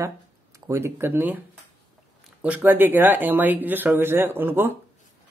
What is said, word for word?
कोई दिक्कत नहीं है। उसके बाद ये कह रहा है एम आई की जो सर्विस है उनको